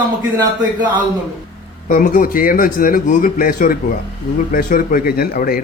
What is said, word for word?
നമുക്ക് ഇതിനകത്തേക്ക് ആകുന്നുള്ളൂ. അപ്പോൾ നമുക്ക് ചെയ്യേണ്ടത് വെച്ചാൽ ഗൂഗിൾ പ്ലേ സ്റ്റോറിൽ പോകാം. ഗൂഗിൾ പ്ലേ സ്റ്റോറിൽ പോയി കഴിഞ്ഞാൽ അവിടെ